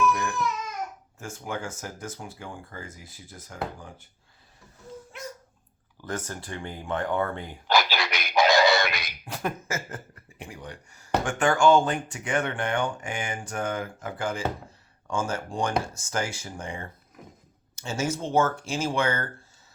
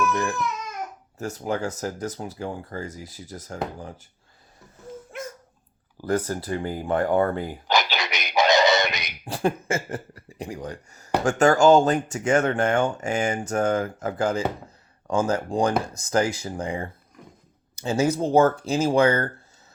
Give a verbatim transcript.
bit. This, like I said, this one's going crazy. She just had her lunch. Listen to me, my army. Listen to me, my army. Anyway, but they're all linked together now, and uh, I've got it on that one station there. And these will work anywhere